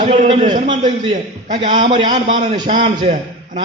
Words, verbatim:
સન્માન થયું છે કારણ કે આ અમારી આન બાન અને શાન છે.